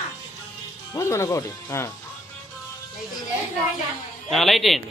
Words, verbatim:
పోదు మనకోటి లైట్ వేయండి.